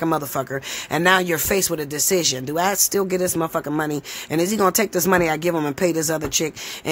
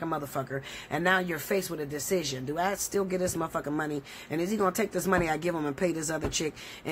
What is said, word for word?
a motherfucker, and now you're faced with a decision. Do I still get this motherfucking money? And is he gonna take this money I give him and pay this other chick? And